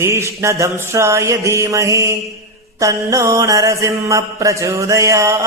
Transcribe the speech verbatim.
तीक्ष्णदंष्ट्राय धीमहि तन्नो नरसिंह प्रचोदयात्।